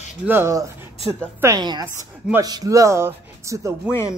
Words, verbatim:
Much love to the fans, much love to the women.